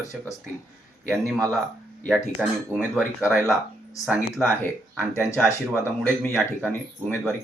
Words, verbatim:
दर्शक असतील यांनी मला या ठिकाणी उमेदवारी करायला सांगितलं आहे आणि त्यांच्या आशीर्वादामुळेच मी या ठिकाणी उमेदवारी